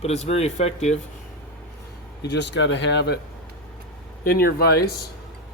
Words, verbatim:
but it's very effective. You just got to have it in your vise